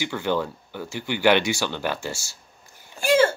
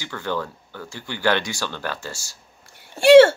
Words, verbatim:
supervillain. I think we've got to do something about this. You!